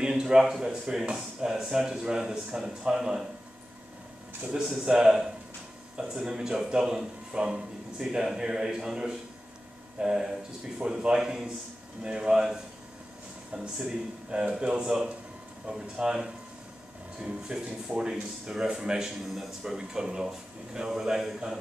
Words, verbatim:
The interactive experience uh, centres around this kind of timeline. So this is uh, that's an image of Dublin from, you can see down here, eight hundred, uh, just before the Vikings, and they arrive, and the city uh, builds up over time to fifteen forties, the Reformation, and that's where we cut it off. You can overlay the kind of